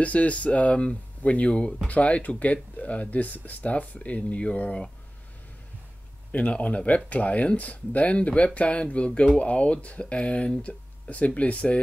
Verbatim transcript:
This is um, when you try to get uh, this stuff in your in a, on a web client, then the web client will go out and simply say